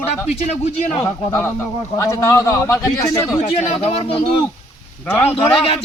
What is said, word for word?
ওটা পিছনে গুজিয়ে নাও কথা বন্ধ কর কথা আচ্ছা দাও দাও আমার কাছে পিছনে গুজিয়ে নাও তোমার বন্দুক দাও ধরে গেছে